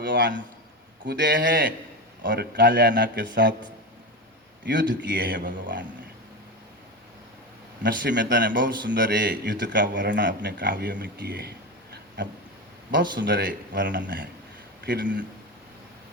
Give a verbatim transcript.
भगवान कूदे हैं और काल्याना के साथ युद्ध किए हैं भगवान ने। नरसिंह मेहता ने बहुत सुंदर ये युद्ध का वर्णन अपने काव्यों में किए हैं। अब बहुत सुंदर वर्णन है। फिर